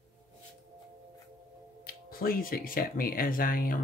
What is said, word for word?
Please accept me as I am.